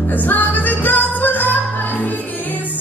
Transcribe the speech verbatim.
As long as it does whatever he is.